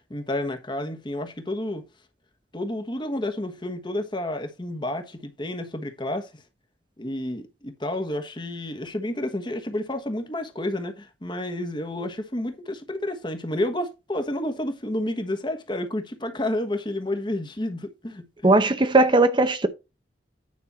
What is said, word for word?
entrarem na casa, enfim, eu acho que todo, todo, tudo que acontece no filme, todo essa, esse embate que tem, né, sobre classes e, e tal, eu achei, eu achei bem interessante. É, tipo, ele fala sobre muito mais coisa, né? Mas eu achei o filme muito super interessante, mano. E eu gosto, pô, você não gostou do filme do Mickey dezessete, cara? Eu curti pra caramba, achei ele mó divertido. Eu acho que foi aquela questão.